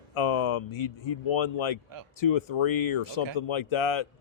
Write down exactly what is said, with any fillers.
Um, he'd, he'd won like oh. two or three or okay. something like that.